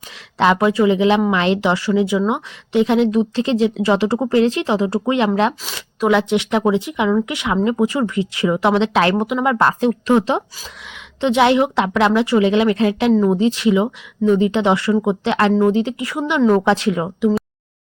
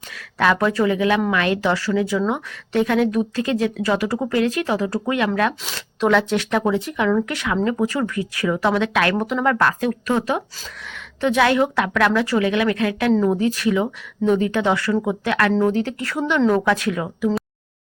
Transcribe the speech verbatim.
তারপর চলে গেলাম মায়ের দর্শনের জন্য। তো এখানে দূর থেকে যে যতটুকু পেরেছি ততটুকুই আমরা তোলার চেষ্টা করেছি, কারণ কি সামনে প্রচুর ভিড় ছিল, তো আমাদের টাইম মতন আবার বাসে উঠতে হতো। তো যাই হোক, তারপরে আমরা চলে গেলাম, এখানে একটা নদী ছিল, নদীটা দর্শন করতে। আর নদীতে কি সুন্দর নৌকা ছিল, তুমি